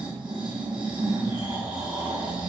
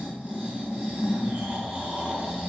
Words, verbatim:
(no speech)